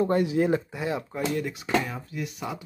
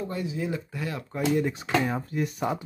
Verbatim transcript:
तो गाइस ये लगता है आपका, ये देख सकते हैं आप, ये सात